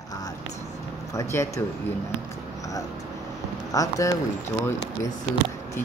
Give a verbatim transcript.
art. Project to unite art. After we join with